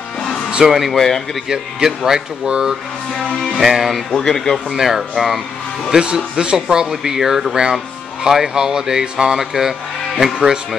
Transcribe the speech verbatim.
So anyway, I'm going to get get right to work, and we're going to go from there. Um, this this will probably be aired around high holidays, Hanukkah, and Christmas.